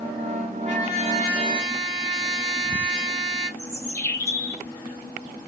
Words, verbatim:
(no speech)